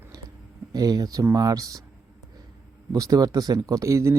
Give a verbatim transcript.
এই হচ্ছে মার্স, বুঝতে পারতেছেন কত এই জিনিস